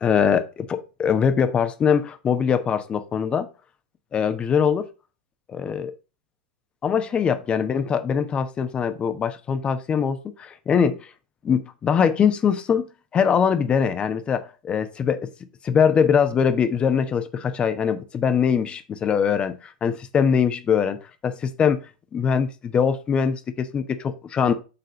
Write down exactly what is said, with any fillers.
Eee, web yaparsın hem mobil yaparsın o konuda. Eee, güzel olur. Eee, ama şey yap yani benim ta- benim tavsiyem sana bu başka son tavsiyem olsun. Yani daha ikinci sınıfsın her alanı bir dene. Yani mesela e, siber, si- siberde biraz böyle bir üzerine çalış birkaç ay. Hani siber neymiş mesela öğren. Hani sistem neymiş bir öğren. Ya sistem mühendisliği, DevOps mühendisliği kesinlikle çok şu an